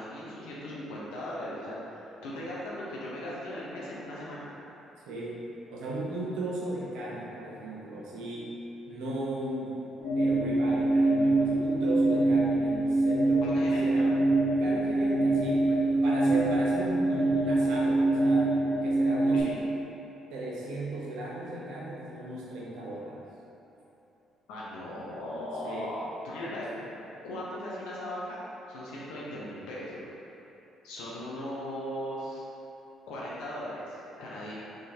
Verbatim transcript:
quinientos o quinientos cincuenta dólares. O sea, tú te gastas lo que yo me gasté en el mes en una semana. Sí. O sea, un, un trozo de carne, por ejemplo, así, no un eh, ribeye ni nada nuevo, así, un trozo de carne en el centro Carne genérica. comercial, carne genérica, sí, pa- para hacer, para hacer un, un, un asado, o sea, ¿qué será? Unos Sí. trescientos gramos de carne te salen unos treinta dólares. Ah, Sí, no. ¿Tú sabes cuánto se hace un asado acá? Son ciento veinte mil pesos. Son unos cuarenta dólares canadienses.